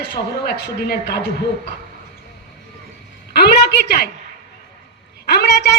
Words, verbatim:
শহরেও একশো দিনের কাজ হোক। আমরা কি চাই? আমরা চাই